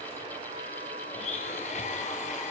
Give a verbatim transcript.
(no speech)